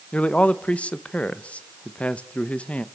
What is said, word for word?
Nearly all the priests of Paris had passed through his hands.